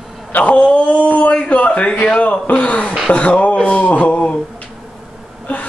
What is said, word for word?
Oh my god, thấy chưa? Oh.